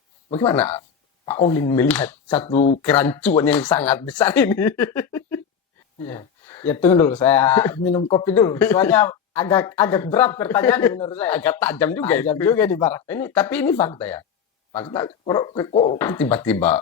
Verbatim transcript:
Bagaimana Pak Olin melihat satu kerancuan yang sangat besar ini? Ya, ya tunggu dulu, saya minum kopi dulu. Soalnya agak agak berat pertanyaan menurut saya. Agak tajam juga. Tajam juga di barak. Ini tapi ini fakta ya. Fakta kok tiba-tiba